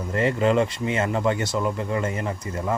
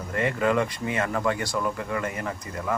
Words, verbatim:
ಅಂದರೆ ಗೃಹಲಕ್ಷ್ಮಿ ಅನ್ನಭಾಗ್ಯ ಸೌಲಭ್ಯಗಳು ಏನಾಗ್ತಿದೆಯಲ್ಲ